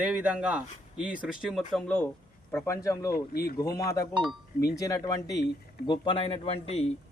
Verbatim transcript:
అదేవిధంగా ఈ సృష్టి మొత్తంలో ప్రపంచంలో ఈ గోమాతకు మించినటువంటి గొప్పనైనటువంటి